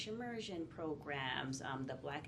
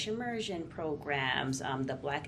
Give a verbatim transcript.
immersion programs, um, the Black